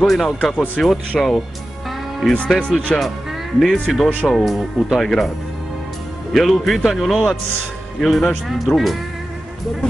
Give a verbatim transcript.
Godina kako si otišao iz Teslića, nisi došao u, u taj grad. Je li u pitanju novac ili nešto drugo?